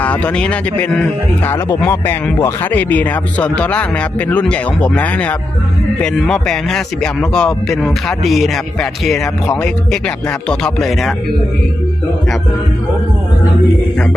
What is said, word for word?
ตัวนี้น่าจะเป็นระบบหม้อแปลงบวกคัส เอ บี นะครับส่วนตัวล่างนะครับเป็นรุ่นใหญ่ของผมนะนะครับเป็นหม้อแปลงห้าสิบแอมป์แล้วก็เป็นคัสดีนะครับ แปดเค นะครับของ X-Lab นะครับตัวท็อปเลยนะครับครับ